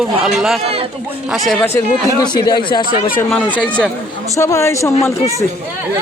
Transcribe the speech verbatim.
আল্লাহ আশেপাশের প্রতিবেশীরা আইসা, আশেপাশের মানুষ আইসা, সবাই সম্মান করছে।